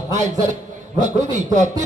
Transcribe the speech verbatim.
hai gia đình. Và quý vị cho tiếp